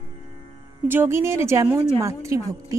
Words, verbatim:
যোগিনের যেমন মাতৃভক্তি,